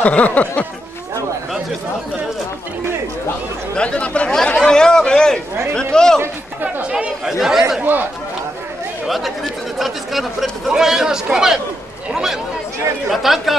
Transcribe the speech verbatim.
Давайте крити, не цати скана, вперед, Румен! Румен! Румен! Катанка!